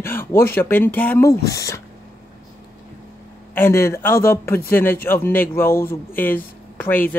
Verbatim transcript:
worshiping Tammuz. And the other percentage of Negroes is praising